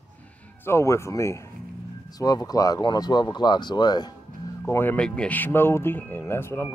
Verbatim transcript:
It's over with for me. twelve o'clock, going on twelve o'clock, so hey, go ahead and make me a schmoothie, and that's what I'm